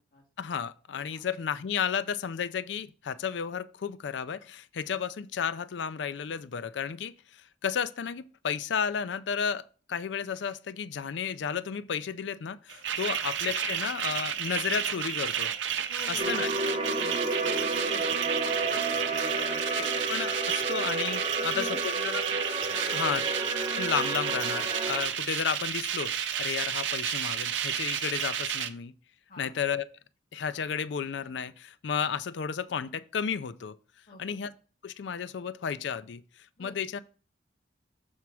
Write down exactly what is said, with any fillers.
हां. आणि जर नाही आला तर समजायचं की ह्याचा व्यवहार खूप खराब आहे. ह्याच्यापासून चार हात लांब राहिलेलंच बरं. कारण की कसं असतं ना, की पैसा आला ना, तर अ, काही वेळेस असं असतं की ज्याने ज्याला तुम्ही पैसे दिलेत ना, तो आपल्याशी आहे ना अ, नजऱ्या चोरी करतो. असतं ना, पण असतो. आणि आता सपोज हां, लांब-लांब राहणार. अ, कुठे जर आपण दिसलो, "अरे यार, हा पैसे मागेल, ह्याच्या इकडे जातच नाही मी." नाहीतर अ, ह्याच्याकडे बोलणार नाही. मग असं थोडंसं कॉन्टॅक्ट कमी होतो. हो, आणि हो. ह्या गोष्टी माझ्यासोबत व्हायच्या आधी. मग त्याच्या